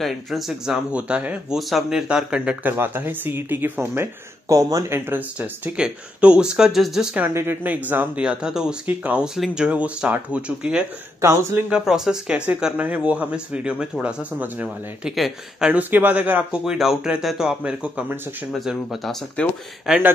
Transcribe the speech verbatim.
का entrance exam होता है वो सब निर्धार कंडक्ट करवाता है सीईटी के फॉर्म में, कॉमन एंट्रेंस टेस्ट, ठीक है। तो उसका जिस जिस कैंडिडेट ने एग्जाम दिया था तो उसकी काउंसलिंग जो है वो स्टार्ट हो चुकी है। काउंसलिंग का प्रोसेस कैसे करना है वो हम इस वीडियो में थोड़ा सा समझने वाले हैं, ठीक है। एंड उसके बाद अगर आपको कोई डाउट रहता है तो आप मेरे को कमेंट सेक्शन में जरूर बता सकते हो। एंड